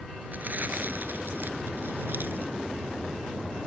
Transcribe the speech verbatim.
(no speech)